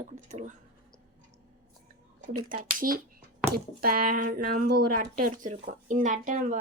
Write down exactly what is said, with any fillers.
கொடுத்துடலாம். கொடுத்தாச்சு. இப்போ நம்ம ஒரு அட்டை எடுத்துருக்கோம். இந்த அட்டை நம்ம